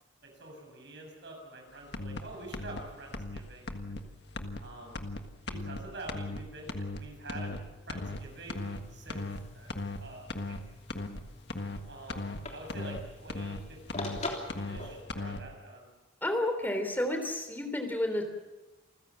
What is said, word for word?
like social media and stuff, my friends were like, oh, we should have a Friendsgiving. Um, because of that, we, we've, been, we've had a Friendsgiving since, uh, um, I would say like twenty fifteen, around that time. Oh, okay. So it's you've been doing the